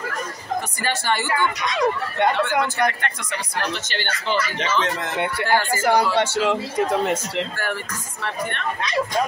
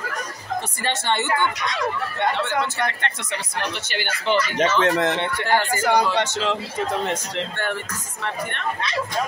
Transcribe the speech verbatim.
To si dáš na YouTube? Dobre, počkaj, tak takto sa musím otočiť, aby nás bolo vidno. Ďakujeme. Ako sa vám páčilo v tomto meste? Veľmi, ty si z Martina?